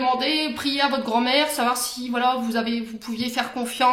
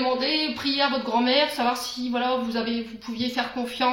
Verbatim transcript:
Demandez, priez à votre grand-mère, savoir si voilà, vous, avez, vous pouviez faire confiance.